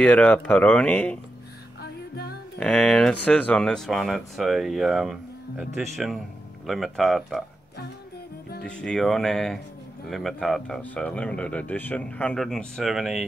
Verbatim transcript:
Piera Peroni, and it says on this one it's a um, edition limitata, edizione limitata, so limited edition, one hundred seventy